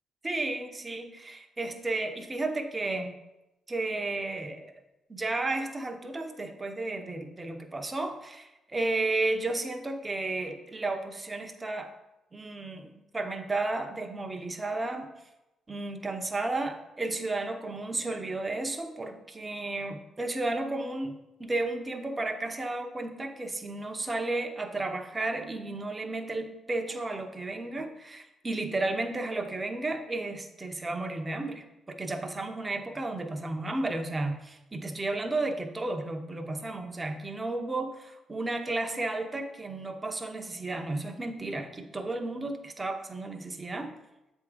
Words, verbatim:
Sí, sí. Este, y fíjate que, que ya a estas alturas, después de, de- de lo que pasó, eh, yo siento que la oposición está mm, fragmentada, desmovilizada, mm, cansada. El ciudadano común se olvidó de eso porque el ciudadano común de un tiempo para acá se ha dado cuenta que si no sale a trabajar y no le mete el pecho a lo que venga, y literalmente es a lo que venga, este, se va a morir de hambre, porque ya pasamos una época donde pasamos hambre, o sea, y te estoy hablando de que todos lo, lo pasamos, o sea, aquí no hubo una clase alta que no pasó necesidad, no, eso es mentira, aquí todo el mundo estaba pasando necesidad